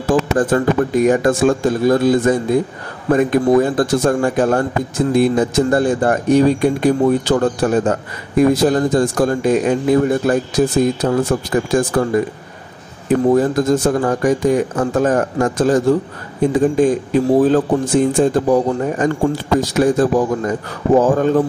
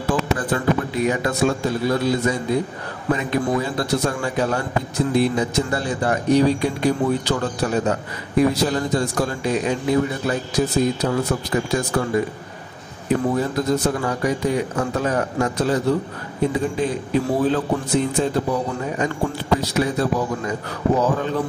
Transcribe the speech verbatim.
Present ఇప్పుడు థియేటర్స్లో తెలుగులో రిలీజ్ అయింది. మరి ఇంక మూవీ అంతా చూసాక నాకు ఎలా అనిపించింది, నచ్చిందా లేదా, ఈ వీకెండ్కి మూవీ చూడొచ్చా లేదా, ఈ విషయాలన్నీ తెలుసుకోవాలంటే వెంటనే వీడియోకి లైక్ చేసి ఛానల్ సబ్స్క్రైబ్ చేసుకోండి. ఈ మూవీ అంతా చూసాక నాకైతే అంతలా నచ్చలేదు. ఎందుకంటే ఈ మూవీలో కొన్ని సీన్స్ అయితే బాగున్నాయి అండ్ కొన్ని ట్విస్ట్లు అయితే బాగున్నాయి. ఓవరాల్గా